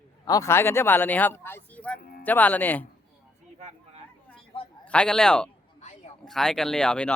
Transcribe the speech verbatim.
เอาขายกันเจ้าบาทละนี่ครับเจ้าบาทละนี่ขายกันแล้วขายกันแล้วพี่น้อง